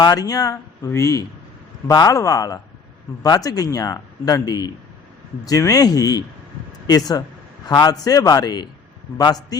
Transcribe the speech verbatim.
ਸਾਰੀਆਂ ਵੀ ਬਾਲ ਵਾਲ ਬਚ ਗਈਆਂ ਡੰਡੀ। ਜਿਵੇਂ ਹੀ ਇਸ ਹਾਦਸੇ ਬਾਰੇ ਬਸਤੀ